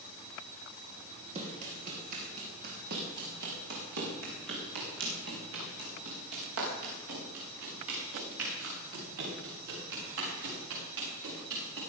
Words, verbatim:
(no speech)